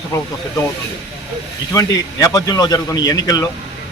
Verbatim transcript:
ప్రభుత్వం సిద్ధమవుతుంది. ఇటువంటి నేపథ్యంలో జరుగుతున్న ఎన్నికల్లో